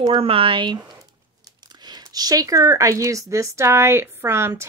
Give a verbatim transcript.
For my shaker, I used this die from